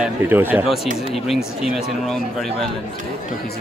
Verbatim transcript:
Um, he does, yeah. Plus, he's, he brings the team essence around very well, and look, he's